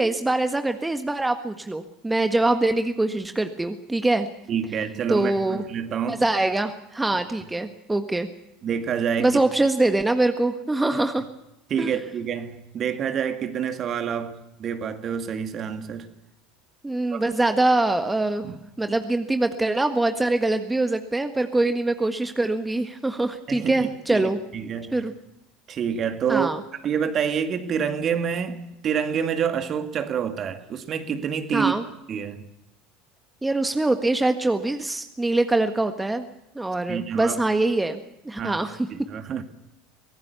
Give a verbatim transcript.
इस बार ऐसा करते हैं, इस बार आप पूछ लो, मैं जवाब देने की कोशिश करती हूँ, ठीक है? ठीक है, चलो तो मैं पूछ लेता हूँ। मजा आएगा। हाँ ठीक है, ओके। देखा जाए बस कि ऑप्शंस दे देना मेरे को। ठीक है ठीक है, देखा जाए कितने सवाल आप दे पाते हो सही से आंसर। हम्म, बस ज्यादा अ, मतलब गिनती मत करना, बहुत सारे गलत भी हो सकते हैं, पर कोई नहीं, मैं कोशिश करूंगी। ठीक है, ठीक है चलो ठीक है शुरू। ठीक है। तो आप हाँ ये बताइए कि तिरंगे में तिरंगे में जो अशोक चक्र होता है उसमें कितनी तीली हाँ होती है? यार, उसमें होती है शायद चौबीस, नीले कलर का होता है। और सही बस, जवाब। हाँ यही है। हाँ हाँ। सही जवाब।